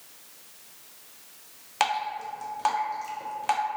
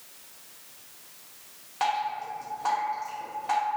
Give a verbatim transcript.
(no speech)